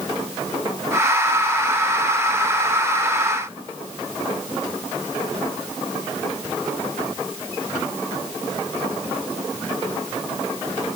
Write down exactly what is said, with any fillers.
(no speech)